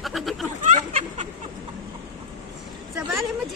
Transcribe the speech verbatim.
Sa bali mo